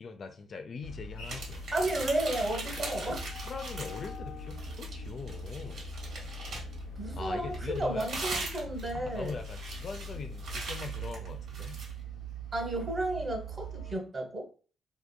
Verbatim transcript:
이거 나 진짜 의의 제기 하나 할게. 아니 왜 어디서? 호랑이는 어릴 때도 귀엽고 귀여워. 아 이게 크기가 완전 좋은데. 너무 약간 주관적인 의견만 들어간 것 같은데. 아니 호랑이가 커도 귀엽다고?